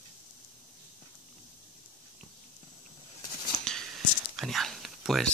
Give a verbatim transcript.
Genial. Pues